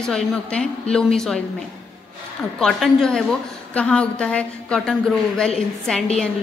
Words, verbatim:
Soil में उगते हैं, लोमी सॉइल में। और कॉटन जो है वो कहाँ उगता है, cotton grow well in Sandy and